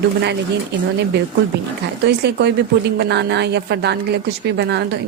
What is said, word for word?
बनाए, लेकिन इन्होंने बिल्कुल भी नहीं खाए। तो इसलिए कोई भी पुडिंग बनाना या फरदान के लिए कुछ भी बनाना तो